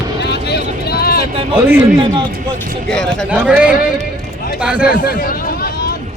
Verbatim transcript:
Number eight, passes.